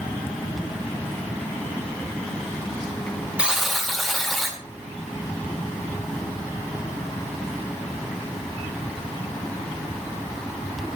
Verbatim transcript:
(no speech)